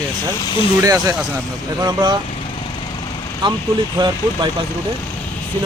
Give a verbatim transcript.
Sir কোন রোডে আছে আছেন আপনারা? এখন আমরা আমতলী খয়ারপুর বাইপাস রোডে